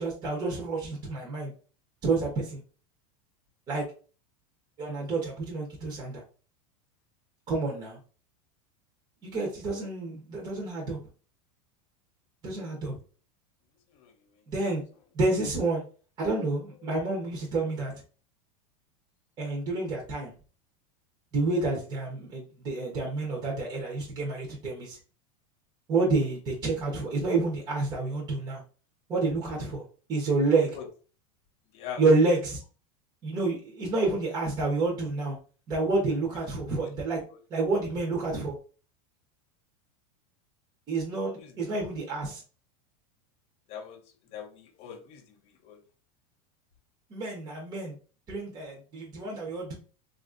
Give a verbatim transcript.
just that will just rush into my mind towards that person. Like, you're an adult, you're putting on keto Santa. Come on now. You get it doesn't that doesn't add up. It doesn't add up. Then there's this one. I don't know. My mom used to tell me that, and during their time, the way that their the, their men of that their era used to get married to them is what they, they check out for. It's not even the ass that we all do now. What they look out for is your leg. Yeah. Your legs. You know, it's not even the ass that we all do now. That what they look out for, for the, like like what the men look out for. Is not it's not even the ass. That was that we all. Who is the we all? Men, nah, men. During the, the the one that we all do.